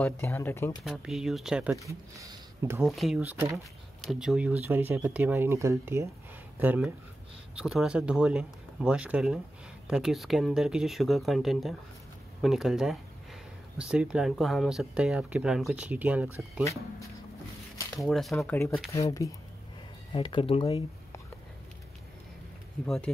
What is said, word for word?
और ध्यान रखें कि आप ये यूज़ चाय पत्ती धो के यूज़ करें। तो जो यूज़ वाली चाय पत्ती हमारी निकलती है घर में, उसको थोड़ा सा धो लें, वॉश कर लें, ताकि उसके अंदर की जो शुगर कंटेंट है वो निकल जाए। उससे भी प्लांट को हार्म हो सकता है या आपके प्लांट को चींटियाँ लग सकती हैं। थोड़ा सा मैं कड़ी पत्ता में भी ऐड कर दूँगा। ये बहुत ही